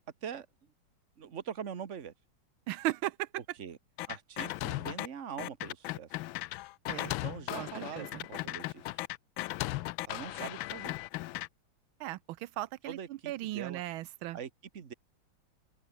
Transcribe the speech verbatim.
Até vou trocar meu nome pra Ivete. Porque artistas vendem a alma pelo sucesso. Então já falaram com a Ivete. Ela não sabe o que fazer. É, porque falta aquele Toda a equipe temperinho, dela, né, extra. a equipe de